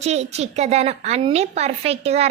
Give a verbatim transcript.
చి చిక్కదనం అన్నీ పర్ఫెక్ట్గా